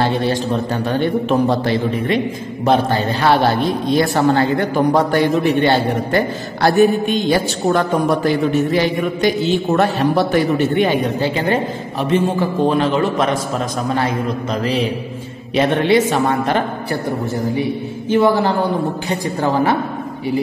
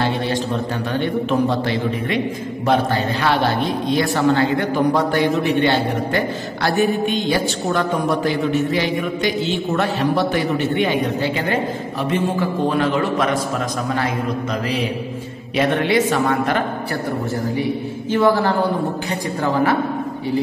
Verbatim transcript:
ಆಗಿದೆ ಎಷ್ಟು ಬರುತ್ತೆ ಅಂತಂದ್ರೆ ಇದು ತೊಂಬತ್ತೈದು ಡಿಗ್ರಿ ಬರ್ತಾ ಇದೆ. ಹಾಗಾಗಿ ಎ ಸಮನಾಗಿದೆ ತೊಂಬತ್ತೈದು ಡಿಗ್ರಿ ಆಗಿರುತ್ತೆ. ಅದೇ ರೀತಿ ಎಚ್ ಕೂಡ ತೊಂಬತ್ತೈದು ಡಿಗ್ರಿ ಆಗಿರುತ್ತೆ, ಇ ಕೂಡ ಎಂಬತ್ತೈದು ಡಿಗ್ರಿ ಆಗಿರುತ್ತೆ. ಯಾಕೆಂದ್ರೆ ಅಭಿಮುಖ ಕೋನಗಳು ಪರಸ್ಪರ ಸಮನಾಗಿರುತ್ತವೆ ಅದರಲ್ಲಿ ಸಮಾಂತರ ಚತುರ್ಭುಜದಲ್ಲಿ. ಇವಾಗ ನಾನು ಒಂದು ಮುಖ್ಯ ಚಿತ್ರವನ್ನ